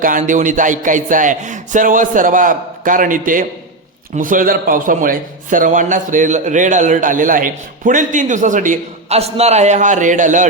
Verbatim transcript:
कान देऊन इथं ऐकायचं आहे. सर्व सर्व कारण इथे मुसळधार पावसामुळे सर्वांनाच रेड रेड अलर्ट आलेला आहे. पुढील तीन दिवसासाठी असणार आहे हा रेड अलर्ट.